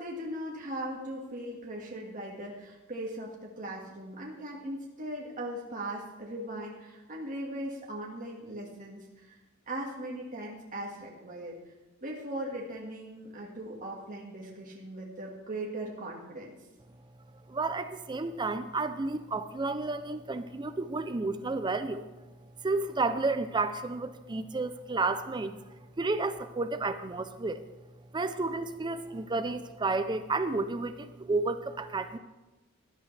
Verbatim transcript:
They do not have to feel pressured by the pace of the classroom and can instead uh, pass, rewind, and revise online lessons as many times as required before returning uh, to offline discussion with the greater confidence. While at the same time, I believe offline learning continue to hold emotional value since regular interaction with teachers, classmates create a supportive atmosphere where students feel encouraged, guided, and motivated to overcome academic